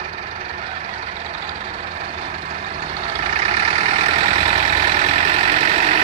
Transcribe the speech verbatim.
(no speech)